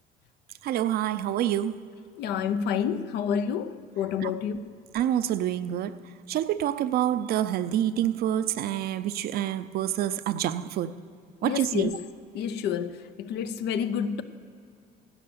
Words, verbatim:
Hello, hi, how are you? Yeah, I'm fine. How are you? What about you? I'm also doing good. Shall we talk about the healthy eating foods uh, which uh, versus a junk food? What you Yes, yes. say? Yes, sure. Actually, it's very good.